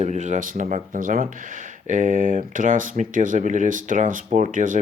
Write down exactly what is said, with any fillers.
yazabiliriz aslında baktığın zaman. E, transmit yazabiliriz, transport yazabiliriz.